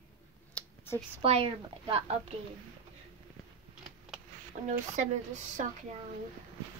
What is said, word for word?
It's expired, but it got updated. Windows seven is suck now.